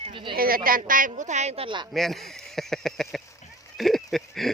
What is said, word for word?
เห็นอาจารย์ใต้ผู้ไทยตอนหลังแม่น